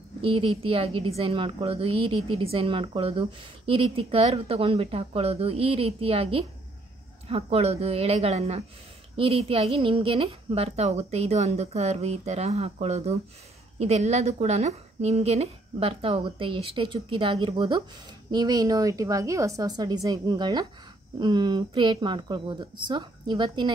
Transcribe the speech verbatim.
ಈ ರೀತಿಯಾಗಿ ಡಿಸೈನ್ ಮಾಡ್ಕೊಳ್ಳೋದು, ಈ ರೀತಿ ಡಿಸೈನ್ ಮಾಡ್ಕೊಳ್ಳೋದು, ಈ ರೀತಿ ಕರ್ವ್ ತೊಗೊಂಡ್ಬಿಟ್ಟು ಹಾಕ್ಕೊಳ್ಳೋದು, ಈ ರೀತಿಯಾಗಿ ಹಾಕ್ಕೊಳ್ಳೋದು ಎಳೆಗಳನ್ನು. ಈ ರೀತಿಯಾಗಿ ನಿಮಗೇ ಬರ್ತಾ ಹೋಗುತ್ತೆ. ಇದು ಒಂದು ಕರ್ವ್ ಈ ಥರ ಹಾಕ್ಕೊಳ್ಳೋದು, ಇದೆಲ್ಲದು ಕೂಡ ನಿಮಗೇ ಬರ್ತಾ ಹೋಗುತ್ತೆ. ಎಷ್ಟೇ ಚುಕ್ಕಿದಾಗಿರ್ಬೋದು, ನೀವೇ ಇನೋವೇಟಿವ್ ಆಗಿ ಹೊಸ ಹೊಸ ಡಿಸೈನ್ಗಳನ್ನ ಕ್ರಿಯೇಟ್ ಮಾಡ್ಕೊಳ್ಬೋದು. ಸೊ ಇವತ್ತಿನ